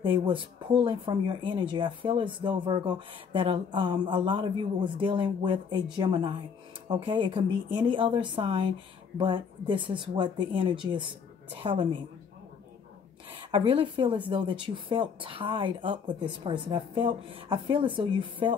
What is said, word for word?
They was pulling from your energy. I feel as though, Virgo, that a, um, a lot of you was dealing with a Gemini. Okay, it can be any other sign, but this is what the energy is telling me. I really feel as though that you felt tied up with this person. I felt, I feel as though you felt